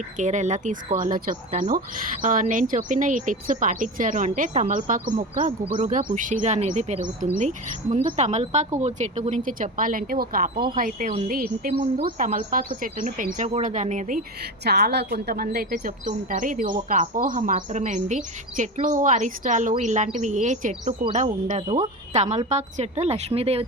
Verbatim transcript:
Care ఎలా తీసుకోవాలో చెప్తాను. నేను చెప్పిన ఈ టిప్స్ పాటించారు అంటే తమలపాకు మొక్క గుబురుగా బుషిగా అనేది పెరుగుతుంది. ముందు తమలపాకు చెట్టు గురించి చెప్పాలంటే ఒక అపోహ అయితే ఉంది. ఇంటి ముందు తమలపాకు చెట్టును పెంచకూడదు అనేది చాలా కొంతమంది అయితే చెప్తూ ఉంటారు. ఇది ఒక అపోహ మాత్రమే అండి. చెట్లు అరిష్టాలు ఇలాంటివి ఏ చెట్టు కూడా ఉండదు. తమలపాకు చెట్టు లక్ష్మీదేవి